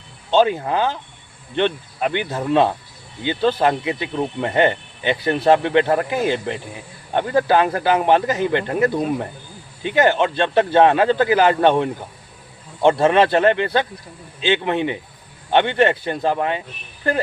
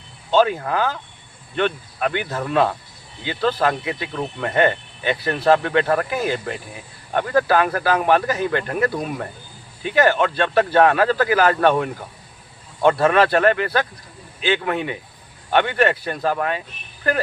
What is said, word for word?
और यहाँ जो अभी धरना ये तो सांकेतिक रूप में है, एक्शन साहब भी बैठा रखे हैं, ये बैठे हैं, अभी तो टांग से टांग बांध के यहीं बैठेंगे धूम में, ठीक है। और जब तक जाना, जब तक इलाज ना हो इनका, और धरना चले बेशक एक महीने। अभी तो एक्शन साहब आए, फिर